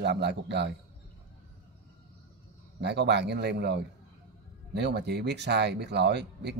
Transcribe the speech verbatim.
làm lại cuộc đời. Nãy có bàn với anh Liêm rồi, nếu mà chị biết sai, biết lỗi, biết